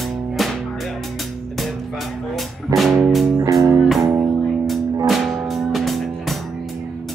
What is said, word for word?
Yeah. And then five, four.